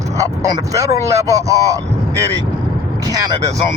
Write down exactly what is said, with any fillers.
up on the federal level or any candidates on